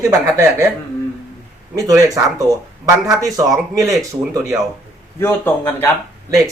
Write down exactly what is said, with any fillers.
คือบรรทัดแรกเนี่ยมีตัวเลขสามตัวบรรทัดที่สองมีเลขศูนย์ตัวเดียวโยตรงกันครับเลข